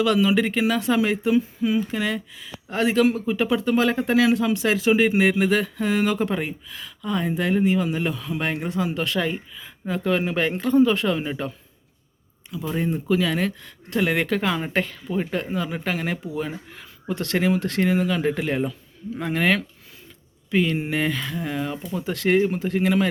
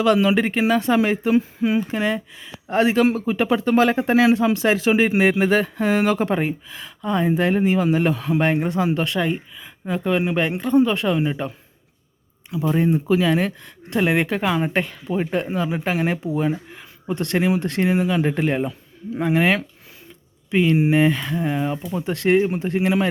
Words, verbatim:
വന്നുകൊണ്ടിരിക്കുന്ന സമയത്തും ഇങ്ങനെ അധികം കുറ്റപ്പെടുത്തും പോലെയൊക്കെ തന്നെയാണ് സംസാരിച്ചുകൊണ്ടിരുന്നിരുന്നത് എന്നൊക്കെ പറയും. ആ എന്തായാലും നീ വന്നല്ലോ, ഭയങ്കര സന്തോഷമായി എന്നൊക്കെ പറഞ്ഞു. ഭയങ്കര സന്തോഷമാവും കേട്ടോ. അപ്പോൾ പറയും നിൽക്കും ഞാൻ ചിലരെയൊക്കെ കാണട്ടെ പോയിട്ട് എന്ന് പറഞ്ഞിട്ട് അങ്ങനെ പോവാണ്. മുത്തശ്ശനെയും മുത്തശ്ശീനെയൊന്നും കണ്ടിട്ടില്ലല്ലോ. അങ്ങനെ പിന്നെ അപ്പോൾ മുത്തശ്ശി മുത്തശ്ശി ഇങ്ങനെ